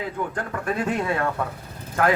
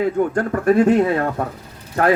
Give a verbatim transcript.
जो जनप्रतिनिधि हैं यहाँ पर, चाहे